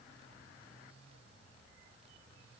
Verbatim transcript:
(no speech)